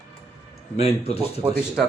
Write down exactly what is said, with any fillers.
main প্রতিষ্ঠাতা